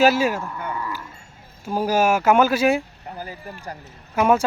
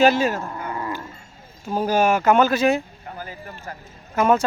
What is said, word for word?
आली आहे का आता? तर मग कामाला कशी आहे? कामाला एकदम चांगली. कामाला